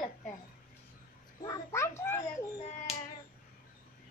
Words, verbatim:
लगता है लगता है